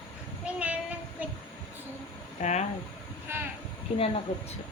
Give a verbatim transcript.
Pinanakot siya. Ah, kinanakot siya.